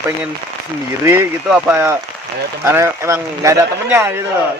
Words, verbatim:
pengen sendiri gitu apa ya, karena emang nggak ada temennya gitu loh.